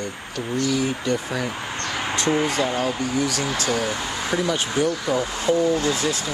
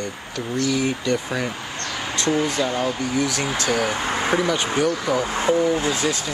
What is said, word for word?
Three different tools that I'll be using to pretty much build the whole resistance